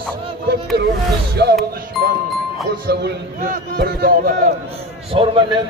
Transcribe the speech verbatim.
Ko'pdir ur bisyor dushman qilsa o'ldi bir dona ham. Sorma men